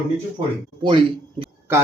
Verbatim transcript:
पोळी पोळी